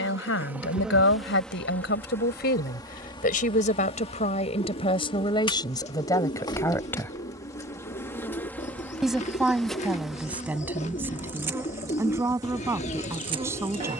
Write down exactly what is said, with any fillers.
hand, and the girl had the uncomfortable feeling that she was about to pry into personal relations of a delicate character. "He's a fine fellow, this Denton," said he, "and rather above the average soldier.